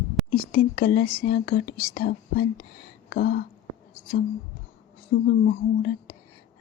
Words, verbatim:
इस दिन कलश या घट स्थापना का शुभ मुहूर्त